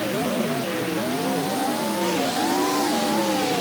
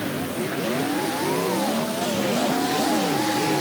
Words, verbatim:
(no speech)